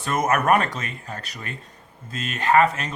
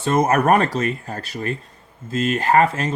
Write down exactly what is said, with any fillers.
So ironically, actually, the half angle